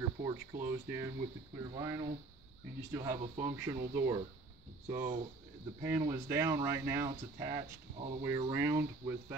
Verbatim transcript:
porch closed in with the clear vinyl, and you still have a functional door. So the panel is down right now. It's attached all the way around with